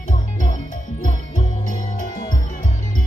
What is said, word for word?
(no speech)